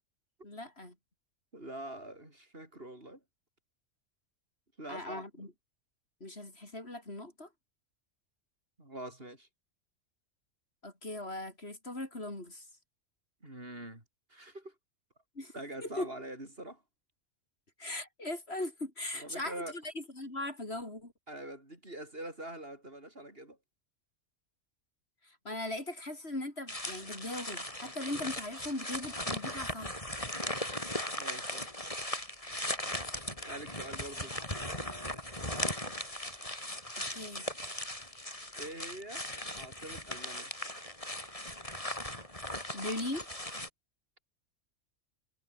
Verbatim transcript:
لا. لا مش فاكر والله. لا صعب. آه، مش هتتحسب لك النقطة. خلاص ماشي. اوكي، هو كريستوفر كولومبوس. امم لا كانت صعب عليا دي الصراحة. اسأل. على مش عارفة فكرة تقول اي سؤال بعرف اجاوبه. انا بديكي اسئلة سهلة، ما تبقاش على كده. وانا لقيتك حاسس ان انت يعني بتجاوب حتى اللي انت مش عارفهم، بتجيب بتطلع صح. ماشي. اسألك سؤال برضه. اوكي. ايه هي عاصمة المانيا؟ برلين.